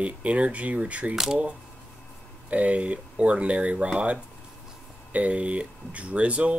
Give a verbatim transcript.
a energy retrieval, a ordinary rod, a drizzle,